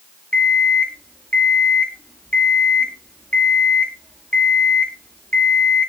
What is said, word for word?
(no speech)